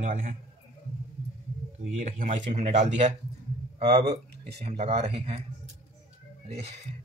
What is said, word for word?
वाले हैं। तो ये रही हमारी फिल्म हमने डाल दी है। अब इसे हम लगा रहे हैं। अरे